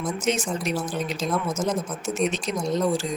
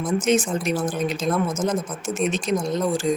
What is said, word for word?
monthly salary வாங்குறவங்கள்ட்டலாம் முதல்ல அந்த பத்து தேதிக்கு நல்ல ஒரு